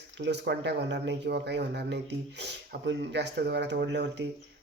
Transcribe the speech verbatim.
Loss contact होणार नाही किंवा काही होणार नाही. ती आपण जास्त जोरात ओढल्यावरती